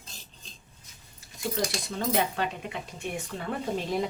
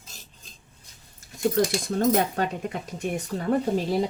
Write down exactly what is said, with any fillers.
ఇప్పుడు వచ్చేసి మనం బ్యాక్ పార్ట్ అయితే కటింగ్ చేసుకున్నాము. ఇంకా మిగిలిన